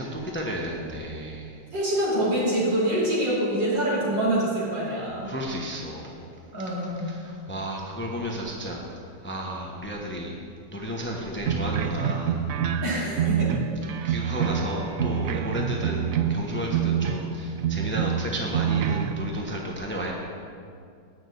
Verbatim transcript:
또 기다려야 되는데. 세 시간 더겠지. 그건 일찍이었고 이제 사람이 더 많아졌을 거 아니야. 그럴 수 있어. 어. 와, 그걸 보면서 진짜 아, 우리 아들이 놀이동산을 굉장히 좋아하는구나. 귀국하고 나서 또 에버랜드든 경주월드든 좀 재미난 어트랙션 많이 있는 놀이동산을 또 다녀와요.